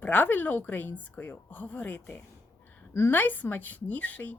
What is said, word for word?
правильно українською говорити найсмачніший